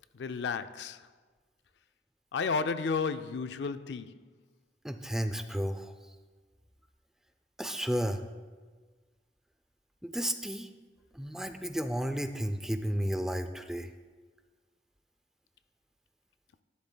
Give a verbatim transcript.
Relax. I ordered your usual tea. Thanks, bro. I swear, this tea might be the only thing keeping me alive today.